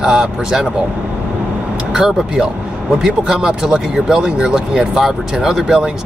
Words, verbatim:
uh, presentable. Curb appeal. When people come up to look at your building, they're looking at five or ten other buildings.